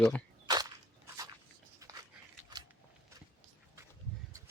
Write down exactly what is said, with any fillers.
જો